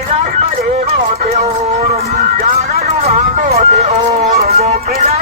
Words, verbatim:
Moteorum, Jana Luva Moteorum,